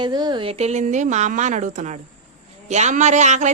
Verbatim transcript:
ఎటు వెళ్ళింది మా అమ్మ అని అడుగుతున్నాడు. ఏ అమ్మారే ఆకలి